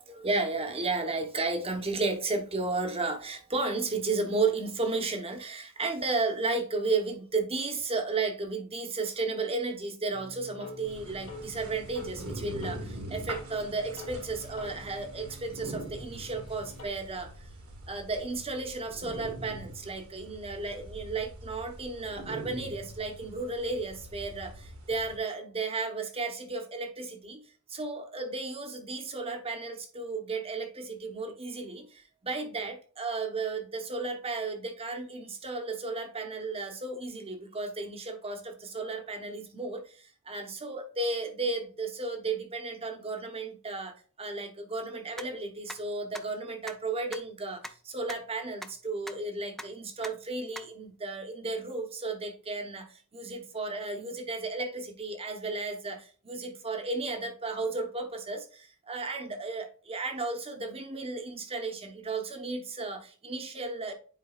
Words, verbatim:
Yeah, yeah, yeah. Like I completely accept your uh, points, which is more informational, and uh, like we, with the, these, uh, like with these sustainable energies, there are also some of the like disadvantages which will uh, affect on the expenses or uh, expenses of the initial cost, where uh, uh, the installation of solar panels, like in uh, like, in- like not in uh, urban areas, like in rural areas where uh, they are uh, they have a scarcity of electricity, so uh, they use these solar panels to get electricity more easily. By that, uh, the the solar pa- they can't install the solar panel uh, so easily because the initial cost of the solar panel is more, and so they they the, so they dependent on government, uh, uh, like uh, government availability. So the government are providing uh, solar panels to uh, like install freely in the in their roofs, so they can uh, use it for uh, use it as electricity, as well as uh, use it for any other p- household purposes. Uh, and uh, yeah, and also the windmill installation, it also needs uh, initial uh,